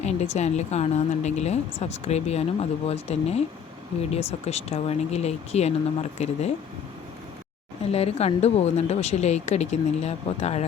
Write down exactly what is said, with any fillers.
എൻ്റെ channel കാണുകയെന്നുണ്ടെങ്കിൽ subscribe ചെയ്യാനും അതുപോലെ തന്നെ വീഡിയോസൊക്കെ ഇഷ്ടമാവുകയാണെങ്കിൽ ലൈക്ക് ചെയ്യാനൊന്നും മറക്കരുത്. എല്ലാവരും കണ്ടുപോകുന്നുണ്ട്, പക്ഷേ ലൈക്ക് അടിക്കുന്നില്ല. അപ്പോൾ താഴെ